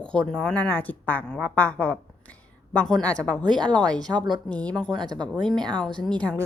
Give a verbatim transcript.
คนเนาะนานาจิตตังว่าป่ะแบบบางคนอาจจะแบบเฮ้ยอร่อยชอบรสนี้บางคนอาจจะแบบเฮ้ยไม่เอาฉันมีทางเลือก